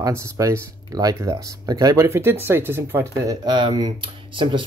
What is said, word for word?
answer space like this. Okay, but if it did say to simplify to the um, simplest